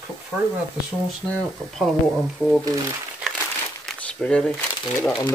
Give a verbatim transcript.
Cook through, we have the sauce now. Got a pot of water on for the spaghetti. We'll get that on